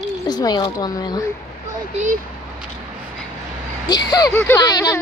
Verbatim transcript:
This is my old one, man. Crying